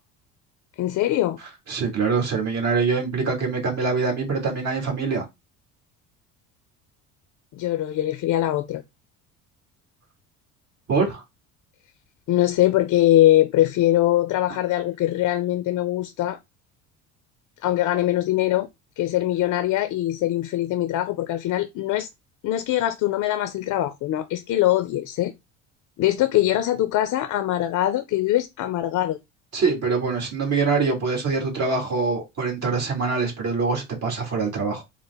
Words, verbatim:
¿En serio? Sí, claro, ser millonario yo implica que me cambie la vida a mí, pero también a mi familia. Yo no, yo elegiría la otra. ¿Por? No sé, porque prefiero trabajar de algo que realmente me gusta, aunque gane menos dinero, que ser millonaria y ser infeliz en mi trabajo, porque al final no es, no es que digas tú, no me da más el trabajo, no, es que lo odies, ¿eh? De esto que llegas a tu casa amargado, que vives amargado. Sí, pero bueno, siendo millonario puedes odiar tu trabajo cuarenta horas semanales, pero luego se te pasa fuera del trabajo.